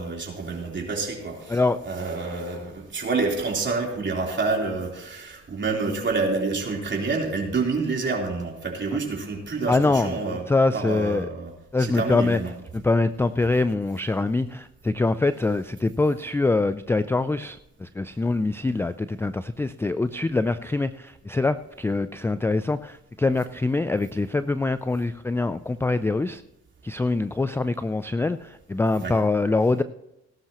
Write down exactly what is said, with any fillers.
ils sont complètement dépassés, quoi. Alors, euh, tu vois, les F trente-cinq ou les Rafales, euh, ou même, tu vois, l'aviation ukrainienne, elle domine les airs maintenant. En fait, les Russes ne font plus ah non, d'instructions. Euh, ça, par, c'est... euh, Ça, je me permets, je me permets de tempérer, mon cher ami. C'est qu'en fait, euh, c'était pas au-dessus euh, du territoire russe. Parce que sinon, le missile il aurait peut-être été intercepté. C'était au-dessus de la mer de Crimée. Et c'est là que, que c'est intéressant. C'est que la mer de Crimée, avec les faibles moyens qu'ont les Ukrainiens comparé des Russes, qui sont une grosse armée conventionnelle, et ben, ouais. par euh, leur audace